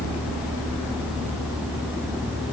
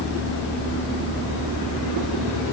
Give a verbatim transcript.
(no speech)